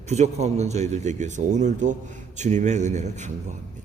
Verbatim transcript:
부족함 없는 저희들 되기 위해서 오늘도 주님의 은혜를 간구합니다.